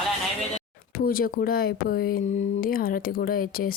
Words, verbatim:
పూజ కూడా అయిపోయింది, హారతి కూడా ఇచ్చేసి